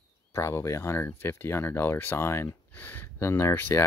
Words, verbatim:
probably a hundred fifty, hundred dollar sign. Then there's the